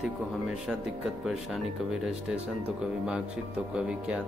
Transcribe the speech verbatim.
को हमेशा दिक्कत परेशानी, कभी रजिस्ट्रेशन तो कभी मार्कशीट तो कभी क्या